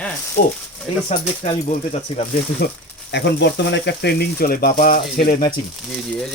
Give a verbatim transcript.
হ্যাঁ ও এই সাবজেক্টটা আমি বলতে চাচ্ছিলাম যেহেতু এখন বর্তমানে একটা ট্রেন্ডিং চলে বাবা ছেলে ম্যাচিং। জি জি